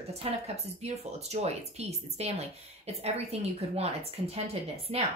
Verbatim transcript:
The Ten of Cups is beautiful. It's joy, it's peace, it's family. It's everything you could want. It's contentedness. Now,